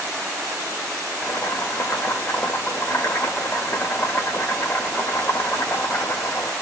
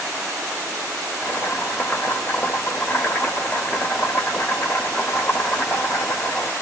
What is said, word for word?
(no speech)